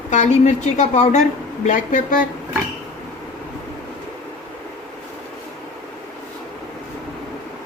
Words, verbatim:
काली मिर्ची का powder, black pepper,